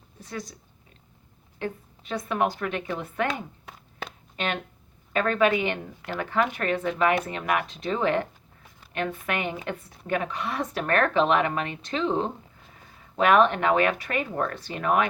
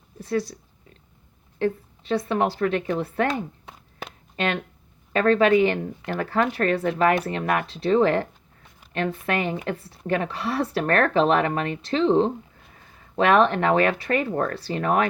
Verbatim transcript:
It's just, it's just the most ridiculous thing. And everybody in, in the country is advising him not to do it and saying it's going to cost America a lot of money too. Well, and now we have trade wars, you know. I